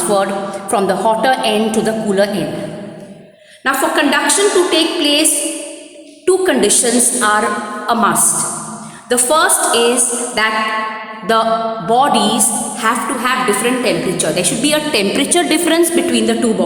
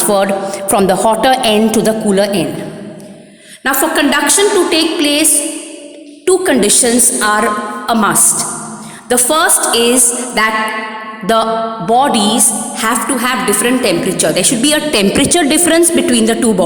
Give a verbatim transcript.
transferred from the hotter end to the cooler end. Now for conduction to take place, two conditions are a must. The first is that the bodies have to have different temperature. There should be a temperature difference between the two bodies.